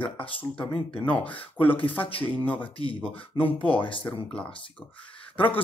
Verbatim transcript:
Assolutamente no. Quello che faccio è innovativo, non può essere un classico. Però